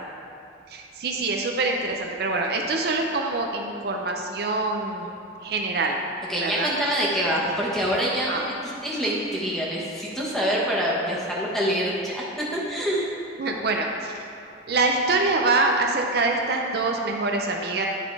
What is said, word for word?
Sí, sí, es súper interesante, pero bueno, esto solo es como información general, Ok, ya ¿verdad? cuéntame de qué va, porque ahora ya me Ah, metiste en la intriga. Necesito saber para empezarlo a leer ya. bueno, la historia va acerca de estas dos mejores amigas